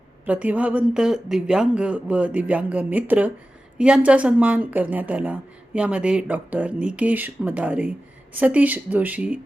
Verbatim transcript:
प्रतिभावंत दिव्यांग व दिव्यांग मित्र यांचा सन्मान करण्यात आला. यामध्ये डॉक्टर निकेश मदारे, सतीश जोशी,